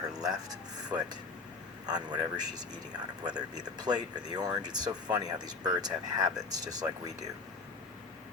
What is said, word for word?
her left foot on whatever she's eating out of, whether it be the plate or the orange. It's so funny how these birds have habits just like we do.